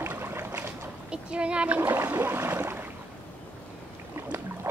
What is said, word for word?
If you're not interested.